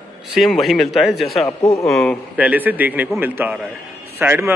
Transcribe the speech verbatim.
Same वही मिलता है जैसा आपको पहले से देखने को मिलता आ रहा है। साइड में